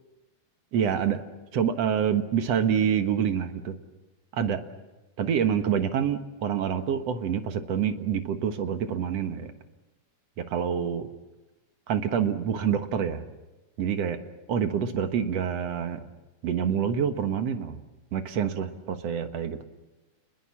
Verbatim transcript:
Iya ada, coba, eee, bisa di-googling lah itu, ada. Tapi emang kebanyakan orang-orang tuh, "Oh ini vasektomi diputus, oh berarti permanen," kayak ya kalau kan kita bu bukan dokter ya, jadi kayak, "Oh diputus berarti nggak nggak nyambung lagi, oh permanen," oh make sense lah kalau saya kayak gitu.